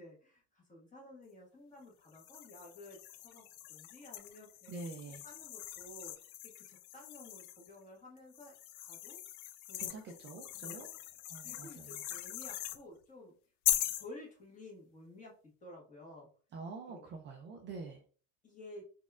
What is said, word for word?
네, 가서 의사 선생님이랑 상담을 받아서 약을 찾아봤든지 아니면 그냥 네. 하는 것도 그 적당량으로 적용을 하면서 가도 괜찮겠죠? 그죠? 그리고 이제 멀미약도 좀 덜 졸린 멀미약도 있더라고요. 아, 그런가요? 네. 이게